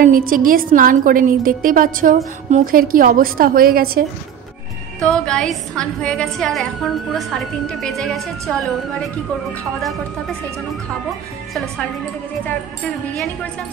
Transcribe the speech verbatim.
নিচে গিয়ে স্নান করে নিই। দেখতেই পাচ্ছ মুখের কি অবস্থা হয়ে গেছে। তো গাইস স্নান হয়ে গেছে আর এখন পুরো সাড়ে তিনটে বেজে গেছে। চলো এবারে কি করবো, খাওয়া দাওয়া করতে হবে, সেই জন্য খাবো। চলো সাড়ে তিনটে বেজে গেছে। আর বিরিয়ানি করেছিলাম